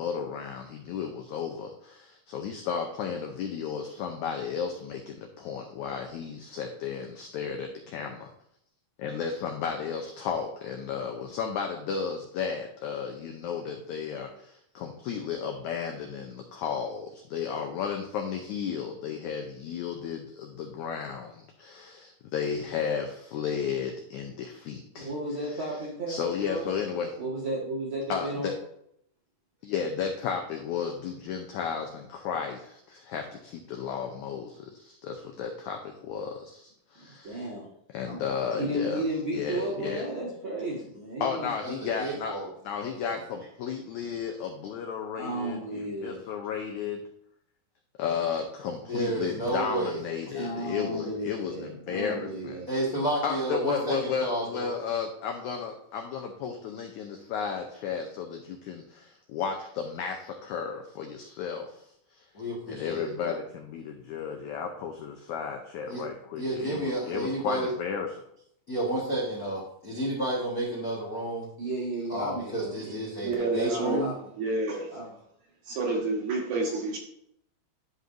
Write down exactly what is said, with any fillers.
other round. He knew it was over. So he started playing a video of somebody else making the point while he sat there and stared at the camera and let somebody else talk. And uh, when somebody does that, uh, you know that they are completely abandoning the cause. They are running from the hill. They have yielded the ground. They have fled in defeat. What was that topic? So yeah, so anyway. What was that? What was that? Uh, that yeah, that topic was, do Gentiles in Christ have to keep the law of Moses? That's what that topic was. Damn. And uh, he didn't, yeah, he didn't beat yeah, you up yeah. That? That's crazy. Man. Oh no, he got no, no, he got completely obliterated, oh, eviscerated. Uh, completely no dominated. No, it was it was embarrassing. Hey, so like uh, well, well, well, well uh, I'm gonna I'm gonna post a link in the side chat so that you can watch the massacre for yourself, and everybody it. can be the judge. Yeah, I'll post it in the side chat yeah, right quick. Yeah, it, me a, it was quite embarrassing. Yeah, one second. Uh, is anybody gonna make another room? Yeah, yeah, yeah. Uh, because this is a yeah, nation room. Yeah. So that the replays will be.